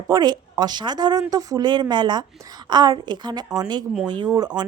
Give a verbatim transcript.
পরে অসাধারণ তো ফুলের মেলা, আর এখানে অনেক ময়ূর,